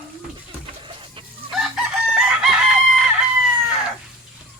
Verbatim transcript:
(no speech)